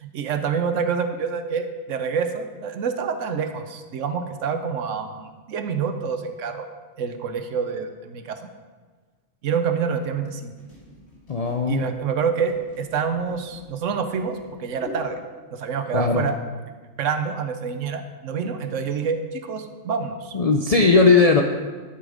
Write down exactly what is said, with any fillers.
Y ah, también otra cosa curiosa es que de regreso no no estaba tan lejos, digamos que estaba como a diez minutos en carro el colegio de, de mi casa. Y era un camino relativamente simple. Y me, Oh, me acuerdo que estábamos, nosotros nos fuimos porque ya era tarde, nos habíamos quedado claro. afuera esperando a nuestra niñera, no vino, entonces yo dije, chicos, vámonos. Sí, yo lidero.